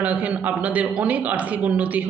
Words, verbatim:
রাখেন আপনাদের অনেক আর্থিক উন্নতি